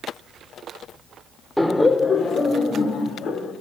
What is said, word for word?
(no speech)